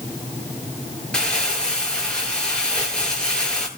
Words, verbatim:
(no speech)